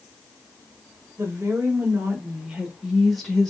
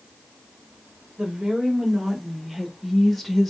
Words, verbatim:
The very monotony had eased his